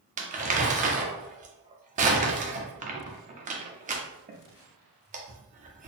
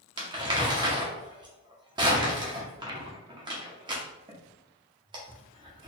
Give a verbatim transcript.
(no speech)